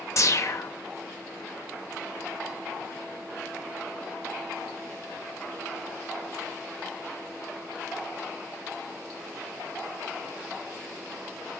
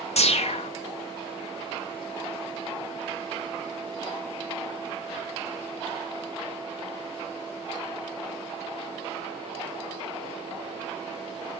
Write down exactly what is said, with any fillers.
(no speech)